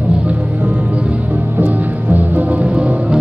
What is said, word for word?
(no speech)